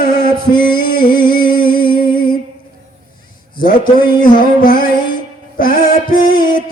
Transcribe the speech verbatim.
যতই হও ভাই পাপী